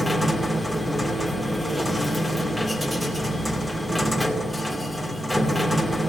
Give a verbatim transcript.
(no speech)